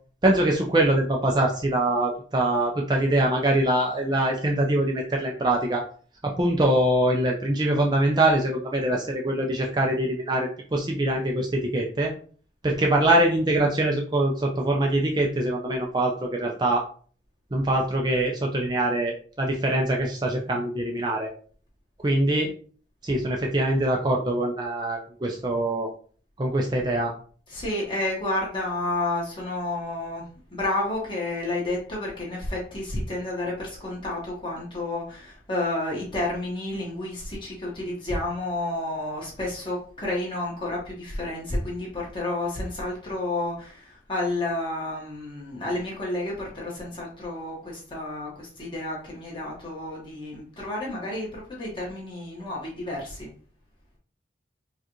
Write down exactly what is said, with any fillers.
Penso che su quello debba basarsi la- tutta, tutta l'idea, magari la- la- il tentativo di metterla in pratica. Appunto, il principio fondamentale, secondo me, deve essere quello di cercare di eliminare il più possibile anche queste etichette, perché parlare di integrazione su- co- sotto forma di etichette, secondo me, non fa altro che in realtà non fa altro che sottolineare la differenza che si sta cercando di eliminare. Quindi, sì, sono effettivamente d'accordo con, eh, con questo, con questa idea. Sì, eh, guarda, sono bravo che l'hai detto perché in effetti si tende a dare per scontato quanto eh, i termini linguistici che utilizziamo spesso creino ancora più differenze, quindi porterò senz'altro al, mm, alle mie colleghe porterò senz'altro questa quest'idea che mi hai dato di trovare magari proprio dei termini nuovi, diversi.